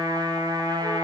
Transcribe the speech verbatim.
(no speech)